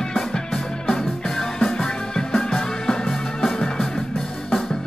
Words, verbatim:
(no speech)